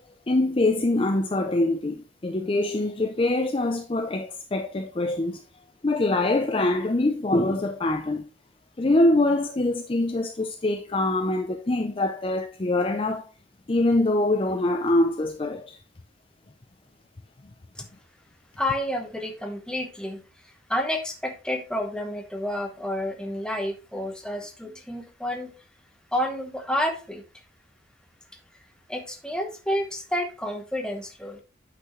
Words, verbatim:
In facing uncertainty, education prepares us for expected questions, but life randomly follows a pattern. Real world skills teach us to stay calm and to think that they're clear enough even though we don't have answers for it. I agree completely. Unexpected problem at work or in life force us to think one on our feet. Experience builds that confidence slowly.